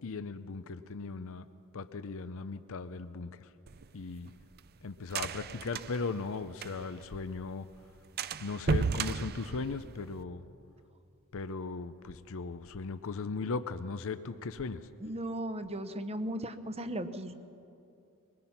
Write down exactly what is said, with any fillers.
y en el búnker tenía una batería en la mitad del búnker y empezaba a practicar, pero no, o sea, el sueño, no sé cómo son tus sueños, pero, pero pues yo sueño cosas muy locas, no sé tú qué sueñas. No, yo sueño muchas cosas loquísimas.